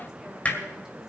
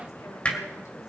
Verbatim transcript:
(no speech)